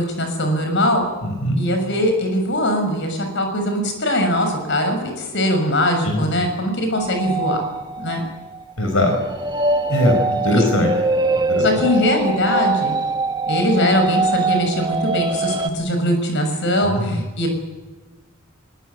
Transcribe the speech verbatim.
rotinação normal, uhum. ia ver ele voando, ia achar aquela coisa muito estranha. Nossa, o cara é um feiticeiro, um mágico, né? Como que ele consegue voar, né? Exato. É, interessante. Só que em realidade, ele já era alguém que sabia mexer muito bem com seus pontos de aglutinação e